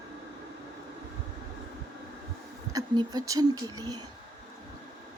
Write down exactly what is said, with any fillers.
अपने वचन के लिए